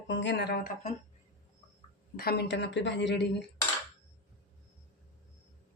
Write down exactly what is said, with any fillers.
टाकून घेणार आहोत आपण. दहा मिनिटांनी आपली भाजी रेडी होईल.